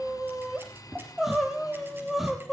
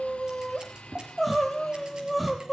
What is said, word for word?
(no speech)